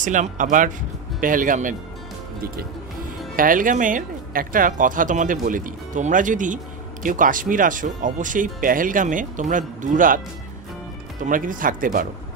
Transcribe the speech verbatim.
ছিলাম আবার পেহেলগামের দিকে। পেহেলগামের একটা কথা তোমাদের বলে দিই, তোমরা যদি কেউ কাশ্মীর আসো অবশ্যই পেহেলগামে তোমরা দু রাত তোমরা কিন্তু থাকতে পারো।